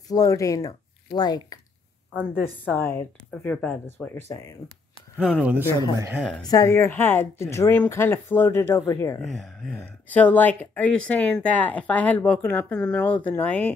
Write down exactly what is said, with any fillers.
floating, like, on this side of your bed is what you're saying. No, no, on this side of my head. Side of your head. The yeah. dream kind of floated over here. Yeah, yeah. So, like, are you saying that if I had woken up in the middle of the night